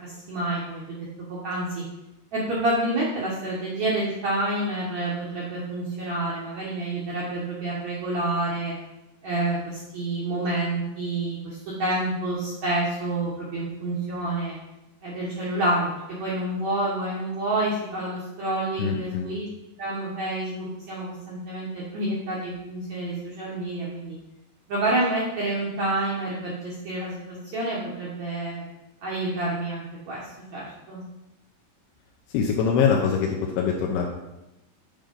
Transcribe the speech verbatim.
farsi mai, come ti ho detto poc'anzi, e probabilmente la strategia del timer potrebbe funzionare, magari mi aiuterebbe proprio a regolare, ehm, questi momenti, questo tempo speso proprio in funzione, ehm, del cellulare, perché poi non vuoi, vuoi non vuoi, si fa lo scrolling su Mh-mh. Instagram, Facebook, siamo costantemente proiettati in funzione dei social media, quindi provare a mettere un timer per gestire la situazione potrebbe aiutarmi anche questo, certo. Sì, secondo me è una cosa che ti potrebbe tornare